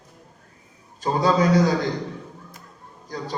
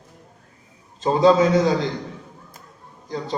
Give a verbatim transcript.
चौदा महिने झाले या